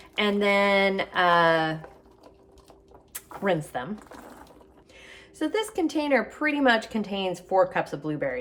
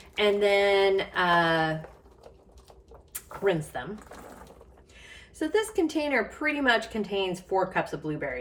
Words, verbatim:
and then uh, rinse them. So this container pretty much contains four cups of blueberries.